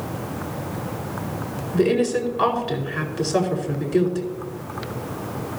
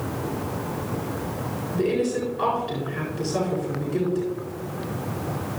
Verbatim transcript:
The innocent often have to suffer for the guilty.